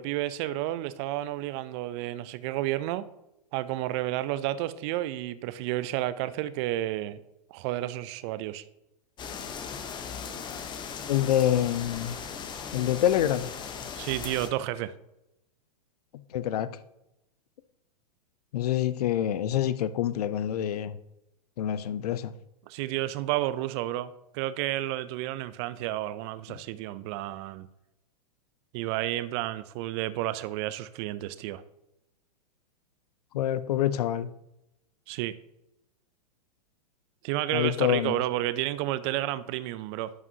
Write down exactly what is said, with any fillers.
El pibe ese, bro, le estaban obligando de no sé qué gobierno a como revelar los datos, tío, y prefirió irse a la cárcel que joder a sus usuarios. El de... el de Telegram. Sí, tío, todo jefe. Qué crack. Ese sí que, ese sí que cumple con lo de, con lo de su empresa. Sí, tío, es un pavo ruso, bro. Creo que lo detuvieron en Francia o alguna cosa así, tío, en plan... Iba ahí en plan full de por la seguridad de sus clientes, tío. Joder, pobre chaval. Sí. Encima creo Ahí que esto es rico, bro, porque tienen como el Telegram Premium, bro.